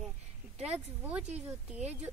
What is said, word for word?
हैं। ड्रग्स वो चीज़ होती है जो